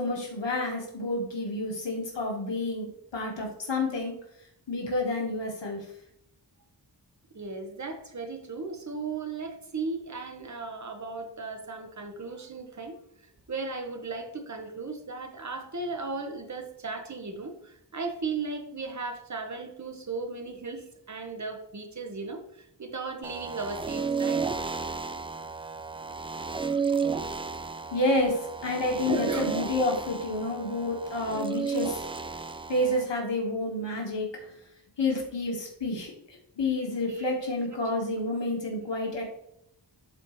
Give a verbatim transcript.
So much vast would give you sense of being part of something bigger than yourself. Yes, that's very true. So let's see and uh, about uh, some conclusion thing where I would like to conclude that after all this chatting, you know, I feel like we have traveled to so many hills and uh, beaches, you know, without leaving our seats, right? Yes, and I think that's the beauty of it, you know. Both uh, beaches, places have their own magic. Hills gives pe- peace, reflection, cozy moments, and quiet